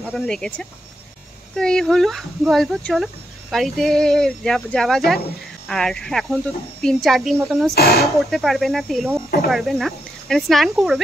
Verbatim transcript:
মতন লেগেছে। তো এই হলো গল্প, চলো বাড়িতে যাওয়া যাক। আর এখন তো তিন চার দিন মতনও স্নানও করতে পারবে না, তেলও করতে পারবে না, মানে স্নান করবে